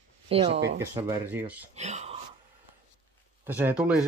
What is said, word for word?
tässä pitkässä versiossa. Se tuli